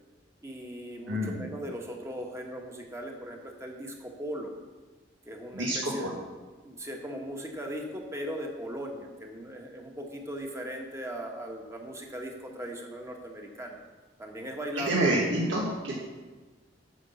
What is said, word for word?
y mucho menos de los otros géneros musicales. Por ejemplo, está el disco polo, que es una disco especie, sí, es como música disco, pero de Polonia, que es un poquito diferente a, a la música disco tradicional norteamericana. También es bailable. ¿Qué tiene distinto? ¿Qué?